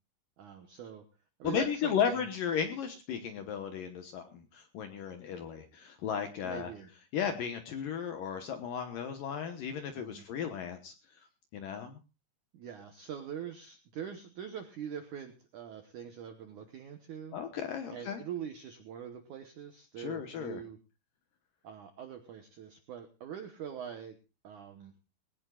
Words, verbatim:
Um, so, I Well, mean, maybe you that's could something. leverage your English speaking ability into something when you're in Italy. Like, uh, Maybe. yeah, being a tutor or something along those lines, even if it was Mhm. freelance, you know? Yeah, so there's there's there's a few different uh things that I've been looking into, Okay, and okay. Italy is just one of the places. There are a Sure, sure. few uh other places, but I really feel like um